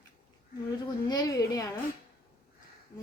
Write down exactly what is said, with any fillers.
ഒരു കുഞ്ഞൊരു വീഡിയോ ആണ്.